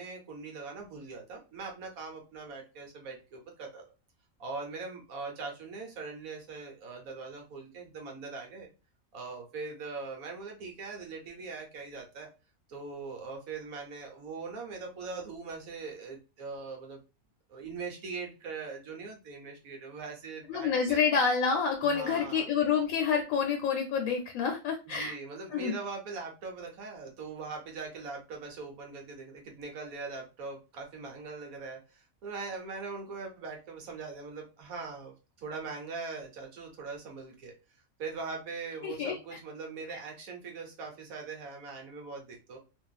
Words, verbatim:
मैं कुंडी लगाना भूल गया था। मैं अपना काम अपना बैठ के ऐसे बेड के ऊपर कर रहा था और मेरे अ, चाचू ने सडनली ऐसे अ, दरवाज़ा खोल के एकदम अंदर आ गए। अ, फिर अ, मैंने बोला ठीक है रिलेटिव ही आया क्या ही जाता है। तो अ, फिर मैंने वो ना मेरा पूरा रूम ऐसे अ अ, मतलब इन्वेस्टिगेट क जो नहीं होते इन्वेस्टिगेटर वो ऐसे मतलब बैठ के नज़रें डालना, कोने घर की हाँ। रूम के हर कोने-कोने को देखना। जी, मतलब मेरा वहाँ पे लैपटॉप रखा है, तो वहाँ पे जाके लैपटॉप ऐसे ओपन करके देख रहे हैं, कितने का लिया लैपटॉप, काफ़ी महँगा लग रहा है। तो मैं मैंने उनको बैठ के समझा दिया मतलब हाँ, थोड़ा महँगा है चाचू, थोड़ा सँभल के। फिर वहाँ पे वो सब कुछ मतलब मेरे एक्शन फ़िगर्स काफ़ी सारे हैं, मैं एनिमे बहुत देखता हूँ।